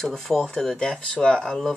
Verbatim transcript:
to the fourth to the death, so I, I love